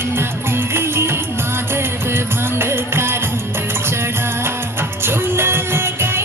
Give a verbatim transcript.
(no speech)